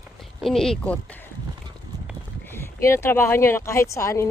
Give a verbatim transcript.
iniikot. Yun ang trabaho nyo na kahit saan